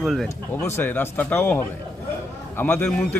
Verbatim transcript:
বলবেন? অবশ্যই রাস্তাটাও হবে। আমাদের মন্ত্রী